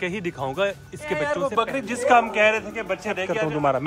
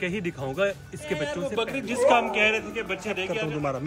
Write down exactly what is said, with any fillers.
के ही दिखाऊंगा इसके बच्चों से। बकरी जिसका हम कह रहे थे कि बच्चे दे के तुम्हारा